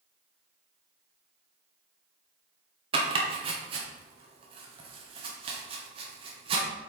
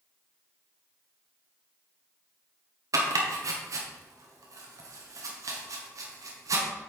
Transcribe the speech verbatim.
(no speech)